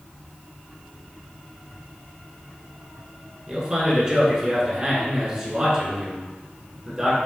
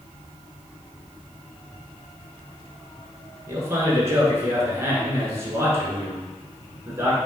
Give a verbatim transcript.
You'll find it a joke if you have to hang as you watch it when you, the doctor